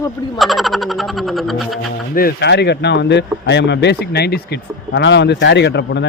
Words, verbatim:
வந்து சாரி கட்டினா வந்து I am basic nineties kids, அதனால வந்து சாரி கட்டுற பொண்ணு தான்